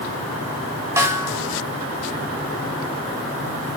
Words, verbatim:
(no speech)